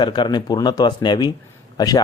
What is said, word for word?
सरकारने पूर्णत्वास न्यावी अशा